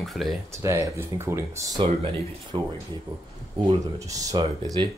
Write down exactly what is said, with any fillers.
Thankfully, today I've just been calling so many flooring people. All of them are just so busy.